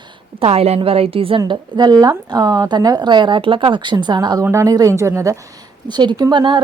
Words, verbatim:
Thailand varieties ഉണ്ട്. ഇതെല്ലാം തന്നെ റെയർ ആയിട്ടുള്ള കളക്ഷൻസാണ്. അതുകൊണ്ടാണ് ഈ റേഞ്ച് വരുന്നത്. ശരിക്കും പറഞ്ഞാൽ